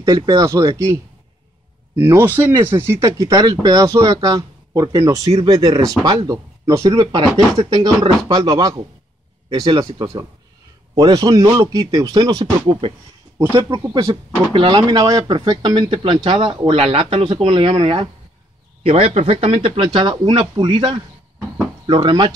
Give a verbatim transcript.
el pedazo de aquí. No se necesita quitar el pedazo de acá porque nos sirve de respaldo. Nos sirve para que este tenga un respaldo abajo. Esa es la situación. Por eso no lo quite. Usted no se preocupe. Usted preocúpese porque la lámina vaya perfectamente planchada, o la lata, no sé cómo le llaman allá, que vaya perfectamente planchada. Una pulida, los remaches